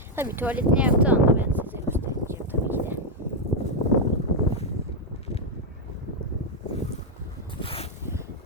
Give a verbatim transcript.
Tabii tuvaletini yaptığı anda ben size göstereceğim tabii ki de.